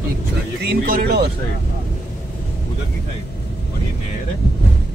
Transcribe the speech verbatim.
Green corridor उधर की side और ये नहर है।